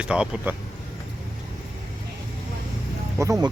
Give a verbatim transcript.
Stop puta. What's wrong with